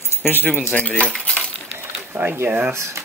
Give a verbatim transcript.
You're just doing the same video. I guess.